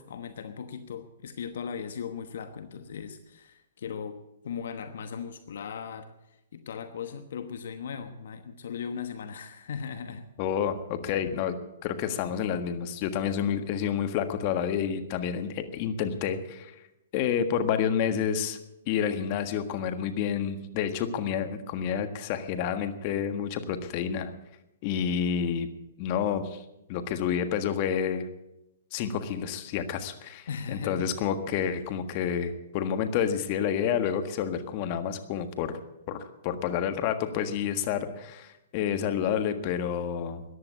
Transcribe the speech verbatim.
aumentar un poquito. Es que yo toda la vida he sido muy flaco, entonces quiero como ganar masa muscular y toda la cosa, pero pues soy nuevo, ma- solo llevo una semana. Oh, ok, no, creo que estamos en las mismas. Yo también soy muy, he sido muy flaco toda la vida y también eh, intenté eh, por varios meses ir al gimnasio, comer muy bien. De hecho, comía, comía exageradamente mucha proteína y no, lo que subí de peso fue cinco kilos, si acaso. Entonces, como que, como que por un momento desistí de la idea, luego quise volver como nada más como por, por, por pasar el rato, pues y estar eh, saludable, pero,